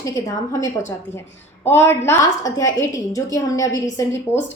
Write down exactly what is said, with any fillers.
के धाम हमें पहुंचाती है। और लास्ट अध्याय अठारह जो कि हमने अभी रिसेंटली पोस्ट